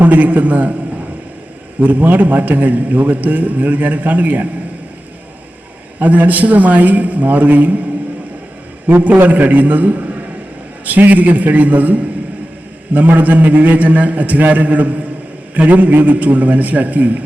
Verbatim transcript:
കൊണ്ടിരിക്കുന്ന ഒരുപാട് മാറ്റങ്ങൾ ലോകത്ത് നിങ്ങൾ ഞാൻ കാണുകയാണ്. അതിനനുസൃതമായി മാറുകയും ഉൾക്കൊള്ളാൻ കഴിയുന്നതും സ്വീകരിക്കാൻ കഴിയുന്നതും നമ്മുടെ തന്നെ വിവേചന അധികാരങ്ങളും കഴിവ് ഉപയോഗിച്ചുകൊണ്ട് മനസ്സിലാക്കി